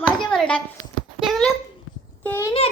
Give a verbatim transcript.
തമാശ പറയട്ടെ. ഞങ്ങൾ തേനി